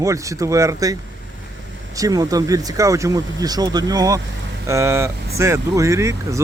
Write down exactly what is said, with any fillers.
Гольф четвертий. Чим автомобіль цікавий, чому підійшов до нього? Це другий рік.